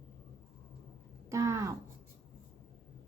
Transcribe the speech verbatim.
เก้า